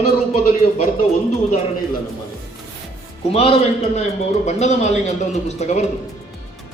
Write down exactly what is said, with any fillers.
ರೂಪದಲ್ಲಿ ಬರೆದ ಒಂದು ಉದಾಹರಣೆ ಇಲ್ಲ ನಮ್ಮಲ್ಲಿ. ಕುಮಾರ ವೆಂಕಣ್ಣ ಎಂಬುವರು ಬಣ್ಣದ ಮಾಲಿಂಗ ಅಂತ ಒಂದು ಪುಸ್ತಕ ಬರೆದರು.